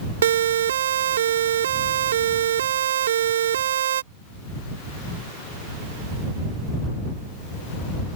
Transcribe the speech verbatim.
(no speech)